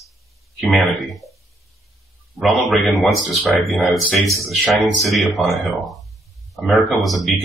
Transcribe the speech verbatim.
Humanity. Ronald Reagan once described the United States as a shining city upon a hill. America was a beacon